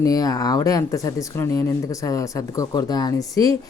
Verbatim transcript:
ఆవిడే ఎంత సర్దిసుకున్నా నేను ఎందుకు సర్దుకోకూడదా అనేసి